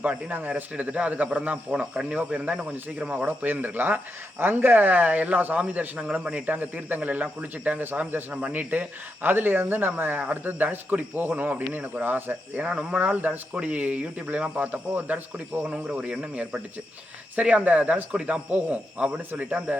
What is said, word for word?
பாட்டி நாங்கள் ரெஸ்ட் எடுத்துகிட்டு அதுக்கப்புறம் தான் போனோம். கண்டிப்பாக போயிருந்தால் இன்னும் கொஞ்சம் சீக்கிரமாக கூட போயிருந்துருக்கலாம். அங்கே எல்லா சாமி தரிசனங்களும் பண்ணிவிட்டு அங்கே தீர்த்தங்கள் எல்லாம் குளிச்சுட்டு அங்கே சாமி தரிசனம் பண்ணிவிட்டு அதுலேருந்து நம்ம அடுத்தது தனுஷ்கோடி போகணும் அப்படின்னு எனக்கு ஒரு ஆசை. ஏன்னா ரொம்ப நாள் தனுஷ்கோடி யூடியூப்லாம் பார்த்தப்போ தனுஷ்கோடி போகணுங்கிற ஒரு எண்ணம் ஏற்பட்டுச்சு. சரி அந்த தனுஷ்கோடி தான் போகும் அப்படின்னு சொல்லிட்டு அந்த